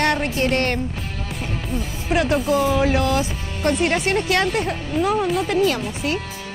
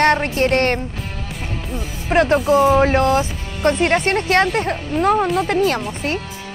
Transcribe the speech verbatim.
Requiere protocolos, consideraciones que antes no, no teníamos, ¿sí?